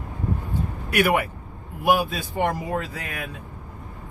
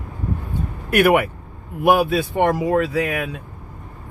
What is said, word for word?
Either way, love this far more than